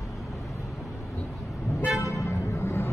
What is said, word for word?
(no speech)